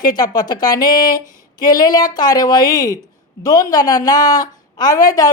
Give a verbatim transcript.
शाखेच्या पथकाने केलेल्या कारवाईत दोन जणांना अवैध